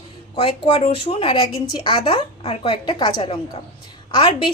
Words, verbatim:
কয়েক কোয়া রসুন আর এক ইঞ্চি আদা আর কয়েকটা কাঁচা লঙ্কা। আর